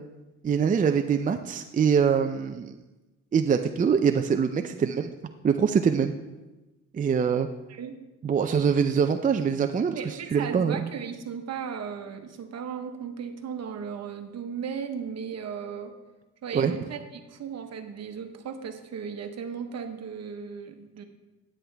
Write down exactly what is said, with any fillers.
Il y a une année, j'avais des maths et, hem, et de la techno et bah, c'est le mec, c'était le même. Le prof, c'était le même et heu, Oui. bon, ça avait des avantages, mais des inconvénients parce que Mais si tu tu sais, l'aimes ça se pas, voit heu qu'ils sont pas, heu, ils sont pas vraiment compétents dans leur, heu, domaine, mais heu, genre ils Ouais. reprennent les cours, en fait, des autres profs parce qu'il y a tellement pas de de